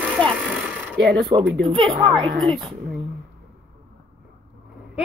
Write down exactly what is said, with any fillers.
Faster. Yeah, that's what we do. The fish part.